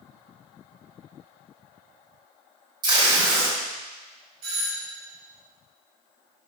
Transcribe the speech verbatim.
(no speech)